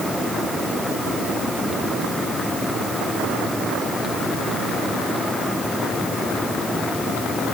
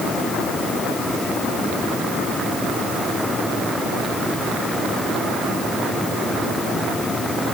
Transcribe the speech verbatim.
(no speech)